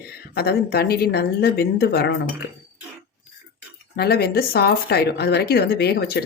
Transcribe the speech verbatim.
அதாவது இந்த தண்ணியிலையும் நல்லா வெந்து வரணும். நமக்கு நல்லா வெந்து சாஃப்ட் ஆகிடும். அது வரைக்கும் இதை வந்து வேக வச்சு